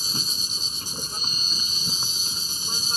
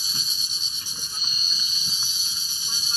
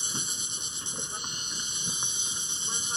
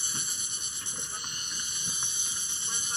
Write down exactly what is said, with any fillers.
(no speech)